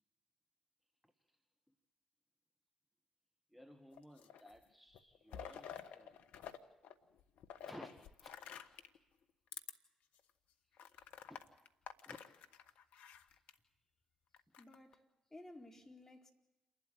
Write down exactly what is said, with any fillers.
You're a human. That's your strength. But in a machine like